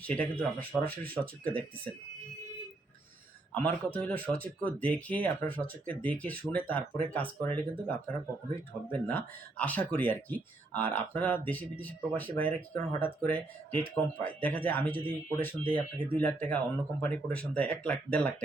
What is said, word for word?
সেটা কিন্তু আপনার সরাসরি স্বচক্ষে দেখতেছেন না। আমার কথা হলো স্বচক্ষে দেখে আপনারা স্বচক্ষে দেখে শুনে তারপরে কাজ করাইলে কিন্তু আপনারা কখনোই ঠকবেন না, আশা করি আর কি। আর আপনারা দেশে বিদেশে প্রবাসী ভাইয়েরা কী করেন, হঠাৎ করে রেট কম পায়, দেখা যায় আমি যদি কোটেশন দিই আপনাকে দুই লাখ টাকা, অন্য কোম্পানি কোটেশন দেয় এক লাখ দেড় লাখ টাকা।